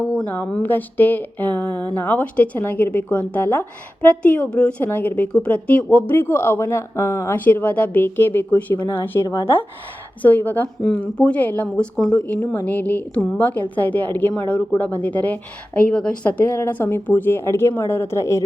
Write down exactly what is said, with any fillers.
ನಾವು ನಮಗಷ್ಟೇ ನಾವಷ್ಟೇ ಚೆನ್ನಾಗಿರಬೇಕು ಅಂತ ಅಲ್ಲ, ಪ್ರತಿಯೊಬ್ಬರು ಚೆನ್ನಾಗಿರಬೇಕು, ಪ್ರತಿಯೊಬ್ಬರಿಗೂ ಅವನ ಆಶೀರ್ವಾದ ಬೇಕೇ ಬೇಕು, ಶಿವನ ಆಶೀರ್ವಾದ. ಸೊ ಇವಾಗ ಪೂಜೆ ಎಲ್ಲ ಮುಗಿಸ್ಕೊಂಡು ಇನ್ನು ಮನೆಯಲ್ಲಿ ತುಂಬ ಕೆಲಸ ಇದೆ. ಅಡುಗೆ ಮಾಡೋರು ಕೂಡ ಬಂದಿದ್ದಾರೆ. ಇವಾಗ ಸತ್ಯನಾರಾಯಣ ಸ್ವಾಮಿ ಪೂಜೆ, ಅಡುಗೆ ಮಾಡೋರ ಹತ್ರ ಎರಡು